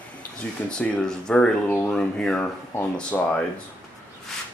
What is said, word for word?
As you can see, there's very little room here on the sides.